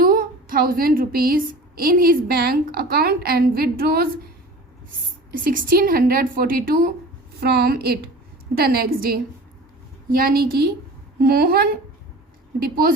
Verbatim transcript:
two thousand rupees in his bank account and withdraws one thousand six hundred forty-two from it the next day. यानी कि Mohan deposit